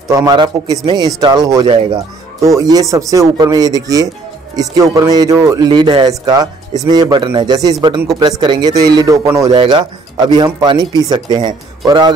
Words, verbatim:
तो हमारा पुक इसमें इंस्टॉल हो जाएगा। तो ये सबसे ऊपर में ये देखिए, इसके ऊपर में ये जो लीड है इसका, इसमें ये बटन है। जैसे इस बटन को प्रेस करेंगे तो ये लीड ओपन हो जाएगा। अभी हम पानी पी सकते हैं। और